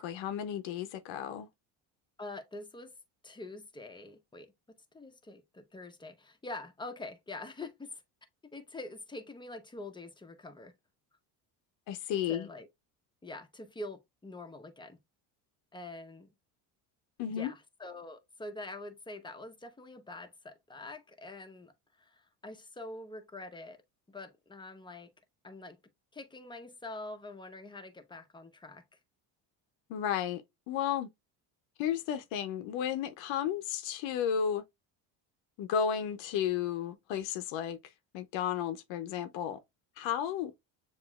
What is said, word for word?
Like, how many days ago? Uh, this was Tuesday. Wait, what's today's date? The Thursday. Yeah, okay, yeah. It's it ta it's taken me, like, two whole days to recover. I To, see. like yeah, to feel normal again. And yeah, Mhm. so so that I would say that was definitely a bad setback, and I so regret it, but now I'm like I'm, like, kicking myself and wondering how to get back on track. Right. Well, here's the thing. When it comes to going to places like McDonald's, for example, how